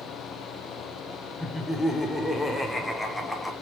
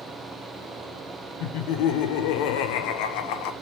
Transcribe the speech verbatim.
(no speech)